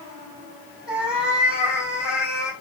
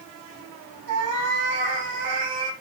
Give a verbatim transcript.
(no speech)